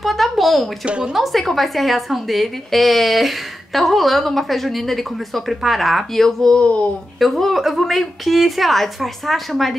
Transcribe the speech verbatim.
pode dar bom. Tipo, não sei qual vai ser a reação dele. É... Tá rolando uma festa junina, ele começou a preparar. E eu vou... Eu vou, eu vou meio que, sei lá, disfarçar, chamar ele